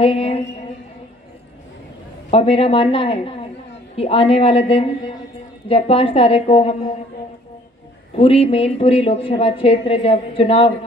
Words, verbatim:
और मेरा मानना है कि आने वाले दिन जब पाँच तारीख को हम पूरी मेनपुरी लोकसभा क्षेत्र जब चुनाव